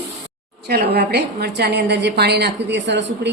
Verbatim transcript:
ચાલો હવે આપણે મરચાંની અંદર જે પાણી નાખ્યું હતું એ સરસ ઉકળી